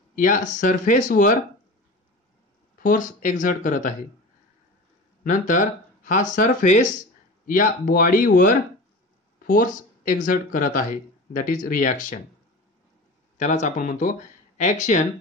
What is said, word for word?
या सरफेसवर force exert करत आहे. नंतर हा सरफेस या बॉडीवर फोर्स एक्झर्ट करत आहे, दॅट इज रिॲक्शन. त्यालाच आपण म्हणतो ॲक्शन